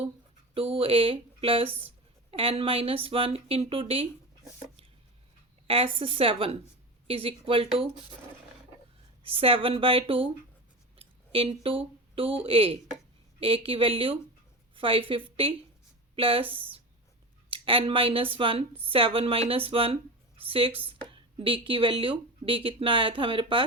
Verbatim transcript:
to A plus N minus one into D, S seven is equal to seven by two into two ए, ए की value five fifty plus N minus one, seven minus one six, D की value, D कितना आया था मेरे पास